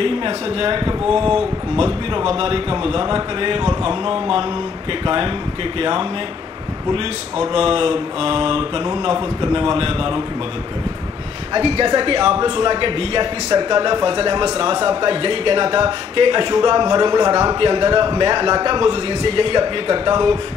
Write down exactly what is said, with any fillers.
यही मैसेज है कि वो मजहबी रवादारी का मुजाहरा करे और अमन व अमान के कायम के क़याम में पुलिस और कानून नाफज करने वाले अदारों की मदद करें। अजी जैसा कि आपने सुना कि डी एस पी सर्कल फजल अहमद सरार साहब का यही कहना था कि अशूरा मुहर्रमुल हराम के अंदर मैं इलाका मुअज़्ज़िज़ीन से यही अपील करता हूँ